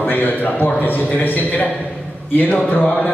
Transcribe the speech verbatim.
medios de transporte, etcétera, etcétera. Y el otro habla